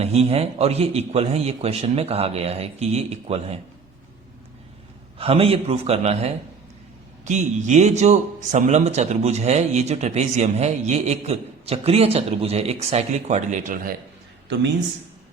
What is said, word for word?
नहीं है और ये इक्वल है। ये क्वेश्चन में कहा गया है कि ये इक्वल है। हमें ये प्रूफ करना है कि ये जो समलंब चतुर्भुज है, ये जो ट्रेपेजियम है, ये एक चक्रीय चतुर्भुज है, एक साइक्लिक क्वाड्रिलेटरल है। तो मींस